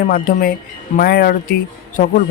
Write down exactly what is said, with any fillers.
মাধ্যমে মায়ের আরতি সকল